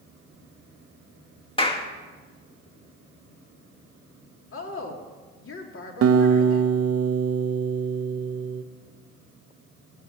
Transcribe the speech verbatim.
Oh, you're Barbara Warner then.